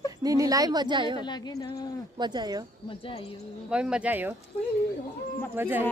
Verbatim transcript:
निनीलाई मजा आयो, मजा आयो, मजा आयो, मजा आयो, मजा आयो।